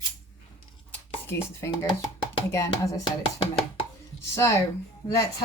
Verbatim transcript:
Excuse the fingers. Again, as I said, it's for me. So let's have